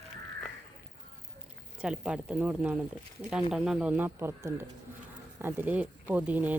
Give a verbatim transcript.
ചളിപ്പാടത്ത് നിന്ന് ഇടുന്നതാണിത്. രണ്ടെണ്ണം ഉണ്ട്, ഒന്ന് അപ്പുറത്തുണ്ട്. അതിൽ പുതിന